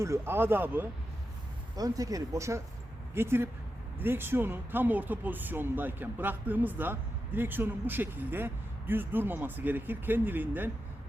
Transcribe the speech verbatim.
Adabı ön tekeri boşa getirip direksiyonu tam orta pozisyondayken bıraktığımızda direksiyonun bu şekilde düz durmaması gerekir. Kendiliğinden